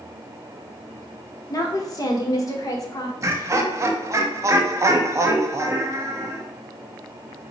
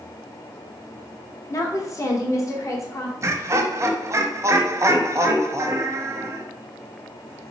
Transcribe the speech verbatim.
Notwithstanding Mister Craig's prop...